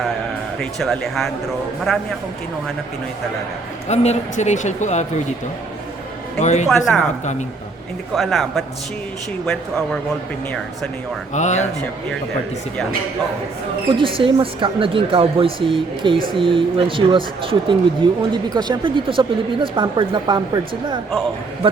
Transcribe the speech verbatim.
Uh, Rachel Alejandro, marami akong kinuha na Pinoy talaga. Ah, meron si Rachel po actor dito? Or hindi ko alam. Hindi ko alam, but she she went to our world premiere sa New York. Ah, yeah, she appeared there. Yeah. Oh. Would you say mas ka- naging cowboy si Casey when she was shooting with you? Only because syempre dito sa Pilipinas, pampered na pampered sila. Oo. But